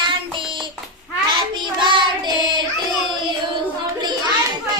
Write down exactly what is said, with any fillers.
Auntie, happy birthday to you, Auntie.